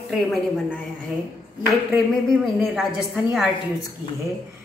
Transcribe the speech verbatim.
Tray मैंने बनाया है। ये ट्रे में भी मैंने राजस्थानी आर्ट यूज़ की है।